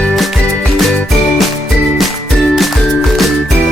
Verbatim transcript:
(no speech)